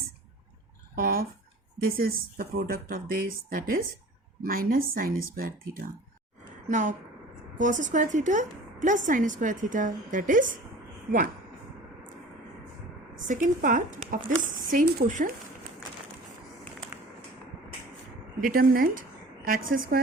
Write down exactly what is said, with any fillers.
of this is the product of this, that is minus sine square theta. Now cos square theta plus sine square theta, that is one. Second part of this same question, determinant x square